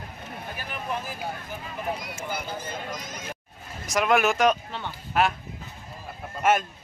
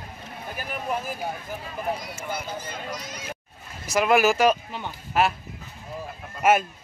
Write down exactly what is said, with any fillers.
Masarap ba luto? Ha? Al?